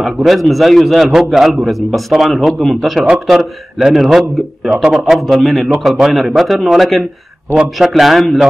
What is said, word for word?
الجوريزم زيه زي الهوج الجوريزم، بس طبعا الهوج منتشر اكتر لان الهوج يعتبر افضل من اللوكال باينري باترن، ولكن هو بشكل عام لو